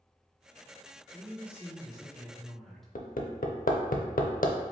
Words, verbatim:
Any series is a great moment.